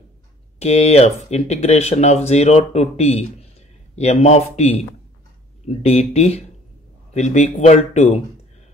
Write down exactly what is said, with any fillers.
kf integration of zero to t m of t dt will be equal to